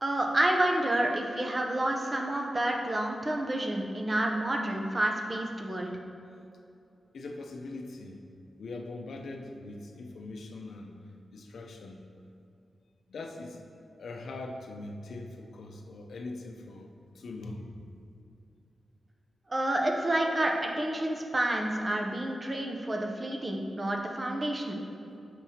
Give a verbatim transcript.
Uh, I wonder if we have lost some of that long term vision in our modern, fast paced world. It's a possibility. We are bombarded with information and distraction. That is uh, hard to maintain focus or anything for too long. Uh, it's like our attention spans are being trained for the fleeting, not the foundational.